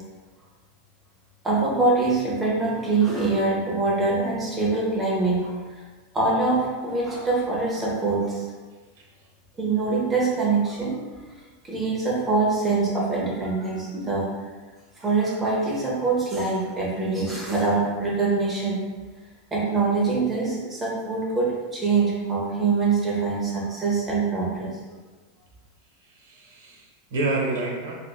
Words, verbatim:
Our bodies depend on clean air, water, and stable climate, all of which the forest supports. Ignoring this connection creates a false sense of independence. The forest quietly supports life every day without recognition. Acknowledging this support could change how humans define success and progress. Yeah, like